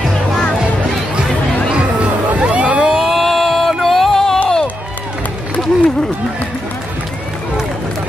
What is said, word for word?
No, no!